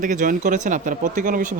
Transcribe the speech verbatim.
থেকে জয়েন করেছেন আপনারা প্রত্যেকে অনেক বেশি